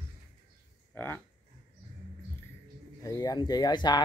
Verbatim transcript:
Đó. Thì anh chị ở xa